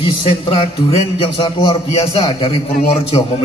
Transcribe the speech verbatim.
di sentra durian yang sangat luar biasa dari Purworejo.